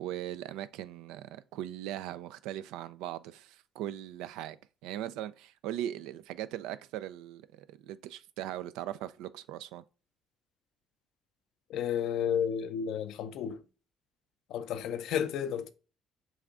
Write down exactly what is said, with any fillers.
والأماكن آه، كلها مختلفة عن بعض في كل حاجة. يعني مثلا قولي ال- الحاجات الأكثر ال- اللي أنت شفتها أو اللي تعرفها في الأقصر وأسوان. آه، الحنطور. اكتر حاجه تقدر